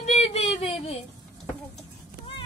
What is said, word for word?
baby, baby.